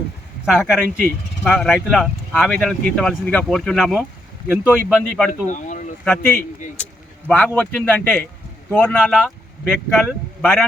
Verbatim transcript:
సహకరించి మా రైతుల ఆవేదనలు తీర్చవలసిందిగా కోరుచున్నాము. ఎంతో ఇబ్బంది పడుతూ ప్రతి బాగు వచ్చిందంటే తోర్నాల, బెక్కల్, బర